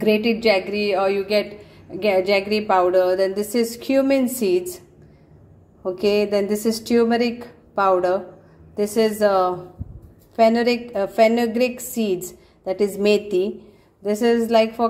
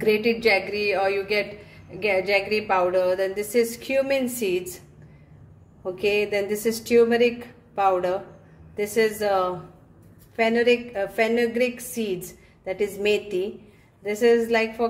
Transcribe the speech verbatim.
grated jaggery, or you get jaggery powder. Then this is cumin seeds. Okay, then this is turmeric powder. This is uh, fenugreek, uh, fenugreek seeds, that is methi. This is like for